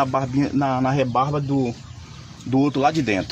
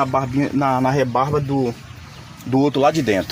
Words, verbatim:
na, barbinha, na, na rebarba do, do outro lá de dentro.